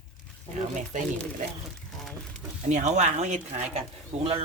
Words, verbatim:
เอาแม่ใส่นี่เลยอันนี้เขาว่าเขาเฮ็ดขายกันถุงละ